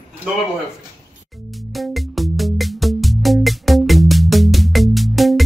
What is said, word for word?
Nos vemos, jefe.